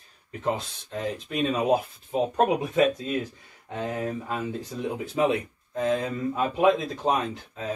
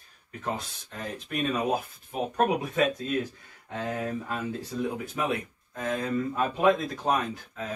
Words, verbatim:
because uh, it's been in a loft for probably thirty years, um, and it's a little bit smelly. Um, I politely declined. Uh,